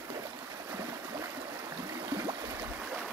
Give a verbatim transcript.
(no speech)